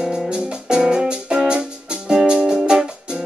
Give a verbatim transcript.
(no speech)